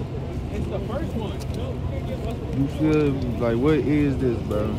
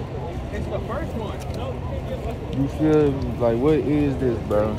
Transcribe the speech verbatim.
It's the first one. No, you feel like, what is this, bro?